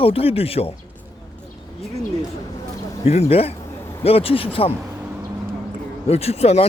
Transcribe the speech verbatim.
어떻게 되셔? 일흔네. 일흔네? 내가 칠십삼. 아, 내가 칠십사. 난